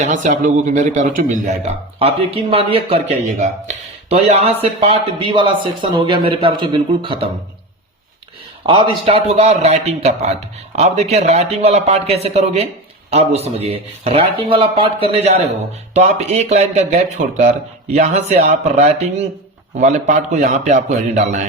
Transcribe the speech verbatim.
यहाँ से आप लोगों को मेरे प्यारे बच्चों मिल जाएगा। आप यकीन मानिए करके आइएगा। तो यहां से पार्ट बी वाला सेक्शन हो गया मेरे प्यारे बच्चों बिल्कुल खत्म। अब स्टार्ट होगा राइटिंग का पार्ट। आप देखिए राइटिंग वाला पार्ट कैसे करोगे आप वो समझिए। राइटिंग वाला पार्ट करने जा रहे हो तो आप एक लाइन का गैप छोड़कर यहां से आप राइटिंग वाले पार्ट को यहां पे आपको हेडिंग डालना है।